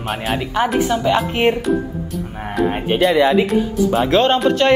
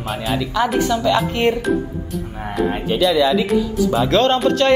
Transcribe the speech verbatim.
Menemani adik-adik sampai akhir. Nah, jadi adik-adik sebagai orang percaya